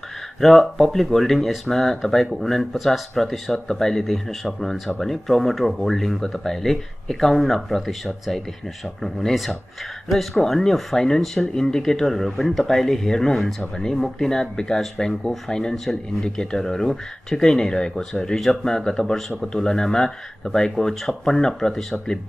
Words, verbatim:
र public holding यसमा तपाईको उनचास प्रतिशत तपाईले देख्न सक्नुहुन्छ भने प्रोमोटर होल्डिङको तपाईले एकाउन्न प्रतिशत चाहिँ देख्न सक्नुहुनेछ। र यसको अन्य फाइनान्शियल इन्डिकेटरहरु पनि तपाईले हेर्नुहुन्छ भने मुक्तिनाथ विकास बैंकको फाइनान्शियल इन्डिकेटरहरु ठिकै नै रहेको छ। रिजर्भमा गत वर्षको तुलनामा तपाईको छप्पन्न प्रतिशत ले